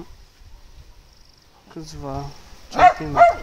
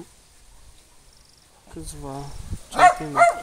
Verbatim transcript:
câțiva centimetri.